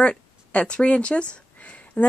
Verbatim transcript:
it at three inches, and then